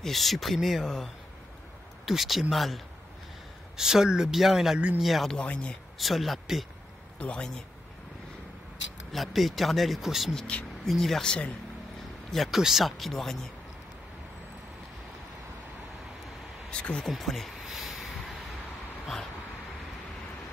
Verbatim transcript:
et supprimer euh, tout ce qui est mal. Seul le bien et la lumière doivent régner. Seule la paix doit régner. La paix éternelle et cosmique, universelle. Il n'y a que ça qui doit régner. Est-ce que vous comprenez ? Voilà.